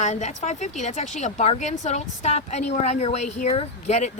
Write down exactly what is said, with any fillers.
And that's five fifty. That's actually a bargain, so don't stop anywhere on your way here. Get it